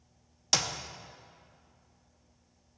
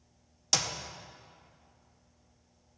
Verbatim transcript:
(no speech)